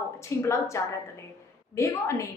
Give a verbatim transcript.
အချိန်ဘယ်လောက်ကြာတတ်တယ်လဲမိကုန်းအနေ